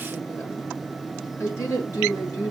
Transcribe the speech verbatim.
I didn't do my duty.